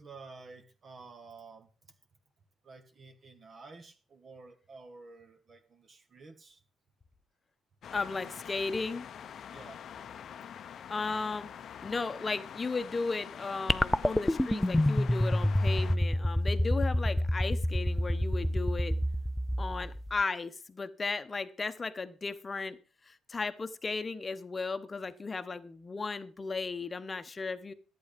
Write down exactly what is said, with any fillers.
like um like in, in ice or or like on the streets? Um, like skating. Yeah. Um, no, like you would do it um on the streets, like you would do it on pavement. Um, they do have like ice skating where you would do it on ice, but that like that's like a different type of skating as well because like you have like one blade. I'm not sure if you